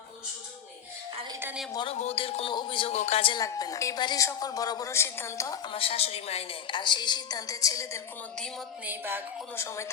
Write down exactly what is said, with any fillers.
কোনো সুযোগ নেই, আর এটা নিয়ে বড় বউদের কোনো অভিযোগও কাজে লাগবে না। এই বাড়ির সকল বড় বড় সিদ্ধান্ত আমার শাশুড়ি মাই নেয়, আর সেই সিদ্ধান্তে ছেলেদের কোনো দ্বিমত নেই বা কোনো সময়